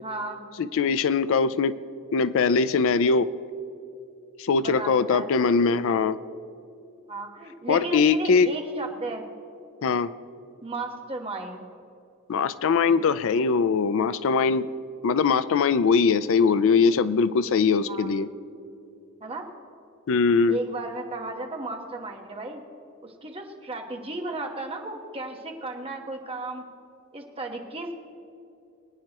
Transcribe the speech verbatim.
हाँ सिचुएशन का उसने ने पहले ही सिनेरियो सोच रखा बना होता दिया। अपने मन में। हाँ हाँ और लेकिन इसमें एक एक एक शब्द है, हाँ मास्टरमाइंड। मास्टरमाइंड तो है ही वो। मास्टरमाइंड मतलब मास्टरमाइंड वही है। सही बोल रही हो, ये शब्द बिल्कुल सही है उसके लिए। है ना, हम्म एक बार में कहा जाए तो मास्टरमाइंड है भाई। उसकी जो स्ट्रेटजी बनाता है ना, वो कैसे करना है कोई काम, इस तरीके